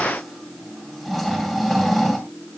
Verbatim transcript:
(no speech)